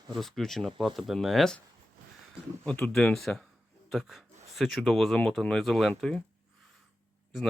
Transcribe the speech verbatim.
розключена плата Б М С. Отут дивимося, так все чудово замотано ізолентою.